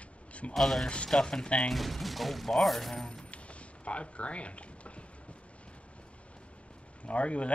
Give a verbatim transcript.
some other stuff and things. Gold bars, huh? Five grand. I'll argue with that.